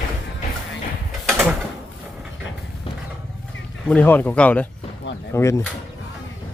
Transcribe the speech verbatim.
มันนี่ฮ้อนเก่าๆเลย ฮ้อนแล้ว เวียนนี่